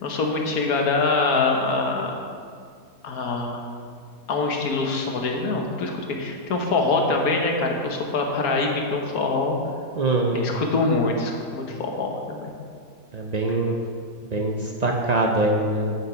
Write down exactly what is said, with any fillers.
não sou muito chegada a, a, a um estilo som dele, não. Tu escuta, tem um forró também, né, cara? Eu sou para Paraíba, então forró. Hum. Eu escuto muito, escuto muito forró também. É bem, bem destacado aí, né?